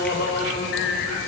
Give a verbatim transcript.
(no speech)